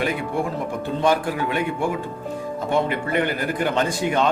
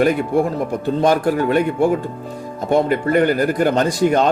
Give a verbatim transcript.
விலகி போகணும். அப்ப துன்மார்க்கர்கள் விலகி போகட்டும். அப்போ அவனுடைய பிள்ளைகளை நெருக்கிற மனுஷிக